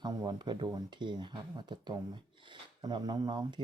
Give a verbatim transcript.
ข้างบนเพื่อดูวันที่นะครับว่าจะตรงไหมสำหรับน้องๆที่